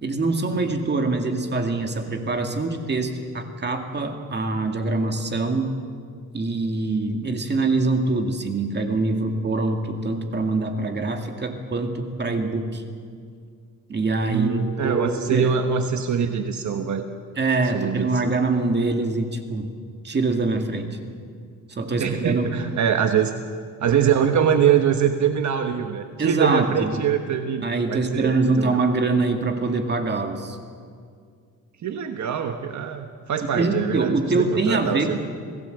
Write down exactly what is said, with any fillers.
Eles não são uma editora, mas eles fazem essa preparação de texto, a capa, a diagramação e eles finalizam tudo, assim, me entregam um livro pronto, tanto para mandar para gráfica quanto para e-book. E aí... Ah, seria uma, uma assessoria de edição, vai. É, tô querendo largar na mão deles e, tipo, tira-os da minha frente. Só tô esperando... é, às vezes, às vezes é a única maneira de você terminar o livro, né? Exato. Frente, aí tô esperando juntar uma grana aí para poder pagá-los. Que legal, cara. Faz parte. O, o teu tem a ver...